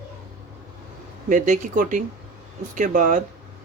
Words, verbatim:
मैदे की कोटिंग, उसके बाद